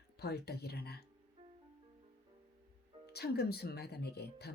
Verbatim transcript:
벌떡 일어나 청금순 마담에게 더